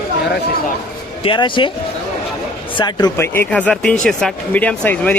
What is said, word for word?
तेराशे साठ तेराशे साठ रुपये एक हजार तीनशे साठ मीडियम साईज मध्ये